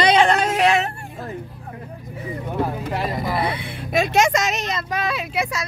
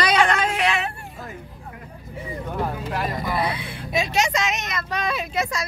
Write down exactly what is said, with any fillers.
El que sabía, pa, el que sabía.